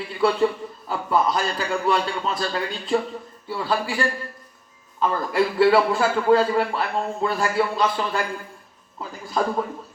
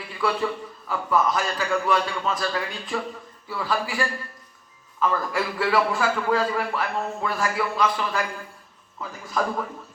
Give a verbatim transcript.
বিক্রি করছো, হাজার টাকা দু হাজার টাকা পাঁচ হাজার টাকা নিচ্ছ, তুমি আমার সাধু কিসের? আমরা এইরকম পোশাকটা পরে আছি বলে আমি অমুক বনে থাকি, অমুক আশ্রমে থাকি, সাধু বলি।